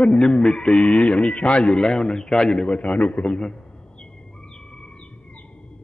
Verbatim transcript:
นิมมิตีอย่างนี้ใช้อยู่แล้วนะใช้อยู่ในประธานุกรมนะ